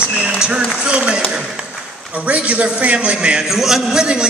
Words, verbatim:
and turned filmmaker, a regular family man who unwittingly